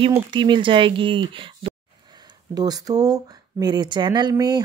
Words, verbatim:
मुक्ति मिल जाएगी। दोस्तों मेरे चैनल में